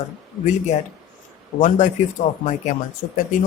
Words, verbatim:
will get one by fifth of my camel. So Petino